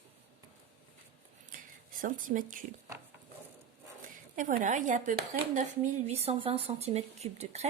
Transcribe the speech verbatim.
centimètres cubes. Et voilà, il y a à peu près neuf mille huit cent vingt centimètres cubes de crème.